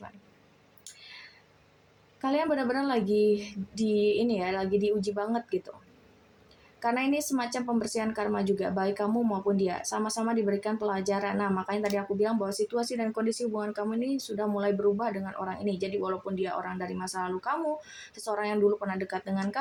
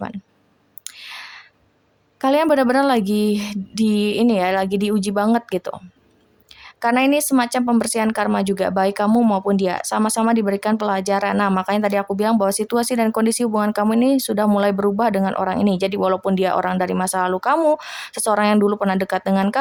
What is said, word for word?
depan. Kalian benar-benar lagi di ini ya, lagi diuji banget gitu. Karena ini semacam pembersihan karma juga, baik kamu maupun dia, sama-sama diberikan pelajaran. Nah, makanya tadi aku bilang bahwa situasi dan kondisi hubungan kamu ini sudah mulai berubah dengan orang ini. Jadi walaupun dia orang dari masa lalu kamu, seseorang yang dulu pernah dekat dengan kamu,